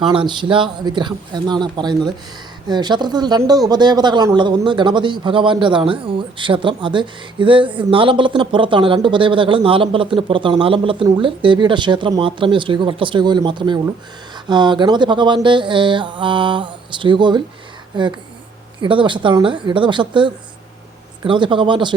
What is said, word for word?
കാണാൻ ശിലാവിഗ്രഹം എന്നാണ് പറയുന്നത്. ക്ഷേത്രത്തിൽ രണ്ട് ഉപദേവതകളാണുള്ളത്. ഒന്ന് ഗണപതി ഭഗവാന്റേതാണ് ക്ഷേത്രം. അത് ഇത് നാലമ്പലത്തിന് പുറത്താണ്. രണ്ട് ഉപദേവതകൾ നാലമ്പലത്തിന് പുറത്താണ്. നാലമ്പലത്തിനുള്ളിൽ ദേവിയുടെ ക്ഷേത്രം മാത്രമേ ശ്രീകോ വട്ട ശ്രീകോവിൽ മാത്രമേ ഉള്ളൂ. ഗണപതി ഭഗവാന്റെ ശ്രീകോവിൽ ഇടതുവശത്താണ്. ഇടതുവശത്ത് ഗണപതി ഭഗവാന്റെ